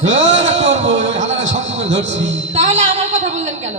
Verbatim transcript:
ধরবো হালারে শক্ত করে ধরছি। তাহলে আমার কথা বললেন কেন?